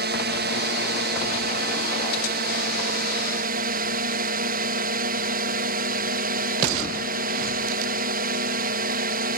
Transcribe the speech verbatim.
(no speech)